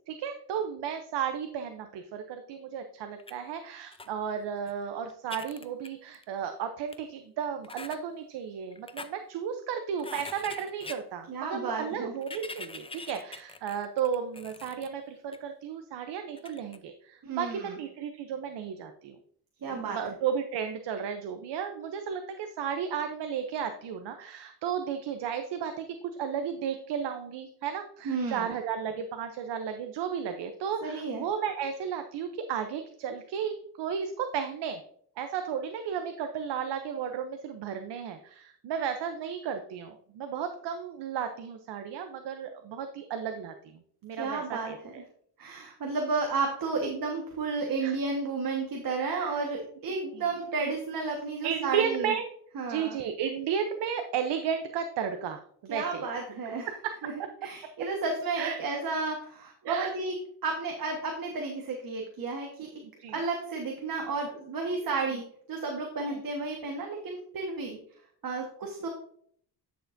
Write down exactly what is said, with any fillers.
ठीक है? तो मैं साड़ी पहनना प्रेफ़र करती हूँ, मुझे अच्छा लगता है। और अ, और साड़ी वो भी अ, ऑथेंटिक एकदम अलग होनी चाहिए। मतलब मैं चूज़ करती हूँ, पैसा मैटर नहीं करता, क्या मगर वो बात अलग है! होनी चाहिए, ठीक है? अ, तो उम, साड़ियाँ मैं प्रेफ़र करती हूँ, साड़ियाँ नहीं तो लहंगे। बाकी मैं हुँ, तीसरी चीज़ों में नहीं जाती हूँ। क्या ब बात है! जो भी ट्रेंड चल रहा है, जो भी है, मुझे ऐसा लगता है कि साड़ी आज मैं लेके आती हूँ ना, तो देखिए ज़ाहिर-सी बात है कि कुछ अलग ही देख के लाऊँगी, है ना? चार हुँ, हज़ार लगे, पाँच हज़ार लगे, जो भी लगे, तो सही है। वो मैं ऐसे लाती हूँ कि आगे की चल के कोई इसको पहने। ऐसा थोड़ी ना कि हमें कपड़े ला-ला के वार्डरोब में सिर्फ भरने हैं। मैं वैसा नहीं करती हूँ। मैं बहुत कम लाती हूँ साड़ियाँ, मगर बहुत ही अलग लाती हूँ। मेरा क्या वैसा बात टेस्ट है! है। मतलब अ, आप तो एकदम फुल इंडियन वुमन की तरह और एकदम हुँ। ट्रेडिशनल अपनी जो साड़ी इंडियन है में जी, हाँ, जी, इंडियन में एलिगेंट का तड़का, क्या वैसे। बात है! ये तो सच में एक ऐसा बहुत ही आपने अ, अपने तरीके से क्रिएट किया है कि एक जी। अलग से दिखना और वही साड़ी जो सब लोग हुँ, पहनते हैं वही पहनना लेकिन फिर भी अ, कुछ हुँ। तो